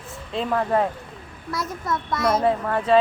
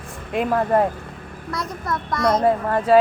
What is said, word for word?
हे माझा आहे. माझा पप्पा आहे. नाही माझा आहे.